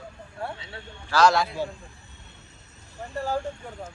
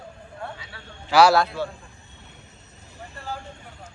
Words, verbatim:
हाँ last ball